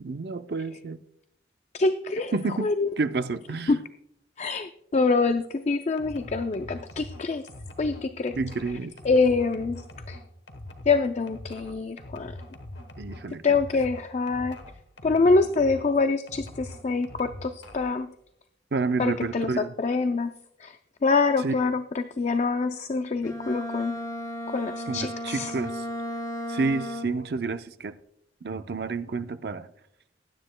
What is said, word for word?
No puede ser. ¿Qué crees, Juan? ¿Qué pasó? No, broma, es que sí, son mexicanos, me encanta. ¿Qué crees? Oye, ¿qué crees? ¿Qué crees? Eh, ya me tengo que ir, Juan. Híjole. Te tengo que dejar. Por lo menos te dejo varios chistes ahí cortos para, para, para que te los aprendas. Claro, sí. Claro, para que ya no hagas el ridículo con, con las con chicas. Las chicas. Sí, sí, muchas gracias, Kat. Lo tomaré en cuenta para